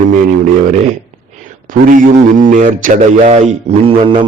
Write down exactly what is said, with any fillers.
திருமேனியுடையவரே, புரியும் மின்னேர் சடையாய் மின்வண்ணம்